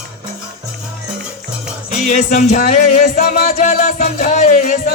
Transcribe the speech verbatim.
ये समझाए ये समाजाला समझाए ये